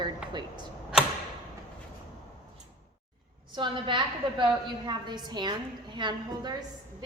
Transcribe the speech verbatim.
third cleat. So on the back of the boat, you have these hand, hand holders.